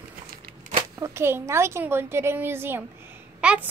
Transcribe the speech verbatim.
Okay, now we can go into the museum. That's